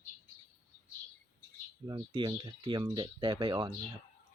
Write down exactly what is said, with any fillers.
กำลังเตรียมเตรียมแต่ใบอ่อนนะครับ